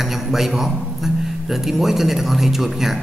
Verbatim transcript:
nhầm bay bó rồi thì mỗi cái này là con hay chuột nhà